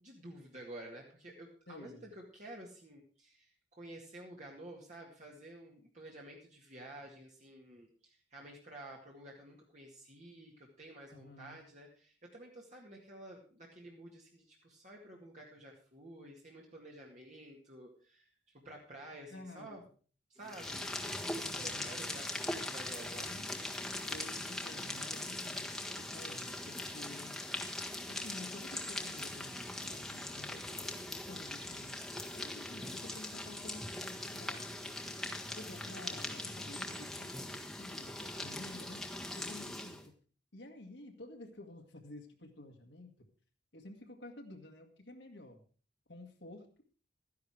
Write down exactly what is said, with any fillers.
de dúvida agora, né? Porque eu, ao mesmo tempo que eu quero, assim, conhecer um lugar novo, sabe? Fazer um planejamento de viagem, assim, realmente pra, pra algum lugar que eu nunca conheci, que eu tenho mais Uhum. vontade, né? Eu também tô, sabe, naquela, naquele mood, assim, de, tipo, só ir pra algum lugar que eu já fui, sem muito planejamento, tipo, pra praia, assim, Uhum. só, sabe? Eu sinto isso também, porque, assim, eu tô super feliz da gente ter marcado essa viagem, mas eu também tô com uma vontade de retomar as experiências de viajar mais em família. E aí, toda vez que eu vou fazer esse tipo de planejamento, eu sempre fico com essa dúvida, né? O que que é melhor? Conforto